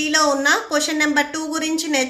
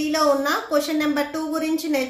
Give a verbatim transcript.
లో ఉన్న question number two గురించి